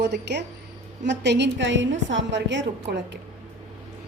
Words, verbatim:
ಅದಕ್ಕೆ ಮತ್ತು ತೆಂಗಿನಕಾಯಿನೂ ಸಾಂಬಾರಿಗೆ ರುಬ್ಕೊಳ್ಳೋಕ್ಕೆ